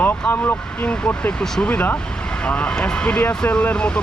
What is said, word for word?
lock unlocking করতে একটু সুবিধা, এসপিডিএসএল এর মতো